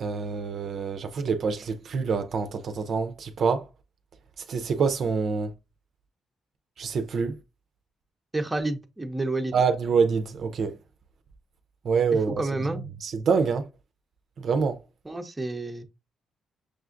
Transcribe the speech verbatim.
Euh, j'avoue, je l'ai pas, je l'ai plus là. Attends, attends, attends, attends, dis pas. C'était, c'est quoi son. Je sais plus. C'est Khalid ibn el-Walid. Ah, Abdul ok. Ouais, ouais, C'est fou ouais, quand c'est même, hein? c'est dingue, hein. Vraiment. Moi, c'est